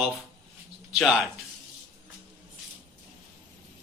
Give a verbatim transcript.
of chart.